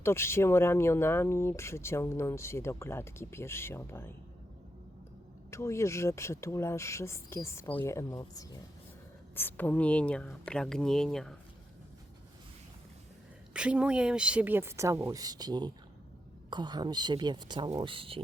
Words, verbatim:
Otocz się ramionami, przyciągnąc je do klatki piersiowej. Czujesz, że przytulasz wszystkie swoje emocje, wspomnienia, pragnienia. Przyjmuję siebie w całości, kocham siebie w całości.